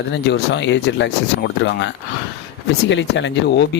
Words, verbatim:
பதினஞ்சு வருஷம் age relaxation கொடுத்துருக்காங்க. Physically challenge OP